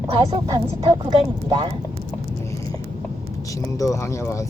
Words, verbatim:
과속 방지턱 구간입니다. 네, 진도 항에 와서